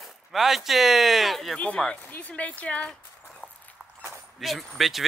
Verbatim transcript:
Maatje! Ja, kom maar. Die is een beetje... Die is een beetje